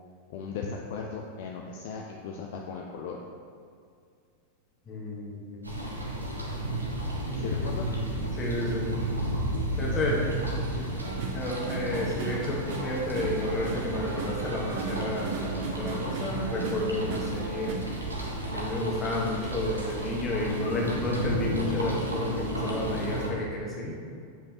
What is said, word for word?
un desacuerdo en lo que sea, incluso hasta con el color. Mm. ¿Sí recuerdas? Sí, sí, sí. Entonces, eh, sí, de hecho, fíjate, ahora que me recordaste la primera cosa, recuerdo una serie que me gustaba mucho desde niño y no, le, no entendí mucho de las cosas que pasaban ahí hasta que crecí.